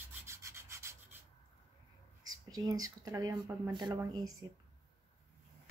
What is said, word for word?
Experience ko talaga yung pagmadalawang isip.